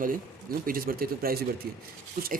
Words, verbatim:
वाले पेजेस बढ़ते हैं तो प्राइस भी बढ़ती है। कुछ